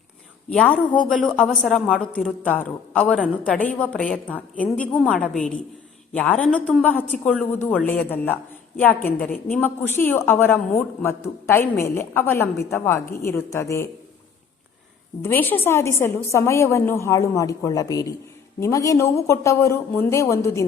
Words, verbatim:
ಯಾರು ಹೋಗಲು ಅವಸರ ಮಾಡುತ್ತಿರುತ್ತಾರೋ ಅವರನ್ನು ತಡೆಯುವ ಪ್ರಯತ್ನ ಎಂದಿಗೂ ಮಾಡಬೇಡಿ. ಯಾರನ್ನು ತುಂಬ ಹಚ್ಚಿಕೊಳ್ಳುವುದು ಒಳ್ಳೆಯದಲ್ಲ. ಯಾಕೆಂದರೆ ನಿಮ್ಮ ಖುಷಿಯು ಅವರ ಮೂಡ್ ಮತ್ತು ಟೈಮ್ ಮೇಲೆ ಅವಲಂಬಿತವಾಗಿ ಇರುತ್ತದೆ. ದ್ವೇಷ ಸಾಧಿಸಲು ಸಮಯವನ್ನು ಹಾಳು ಮಾಡಿಕೊಳ್ಳಬೇಡಿ. ನಿಮಗೆ ನೋವು ಕೊಟ್ಟವರು ಮುಂದೆ ಒಂದು ದಿನ